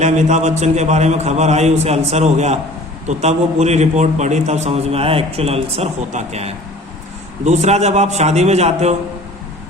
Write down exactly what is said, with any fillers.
अमिताभ बच्चन के बारे में खबर आई उसे अल्सर हो गया, तो तब वो पूरी रिपोर्ट पढ़ी, तब समझ में आया एक्चुअल अल्सर होता क्या है। दूसरा, जब आप शादी में जाते हो